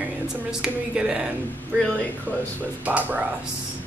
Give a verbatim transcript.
I'm just gonna be getting really close with Bob Ross.